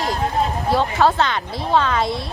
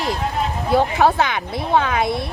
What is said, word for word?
ยกข้าวสารไม่ไหว